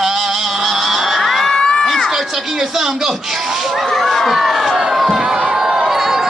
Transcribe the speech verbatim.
And start sucking your thumb. Go.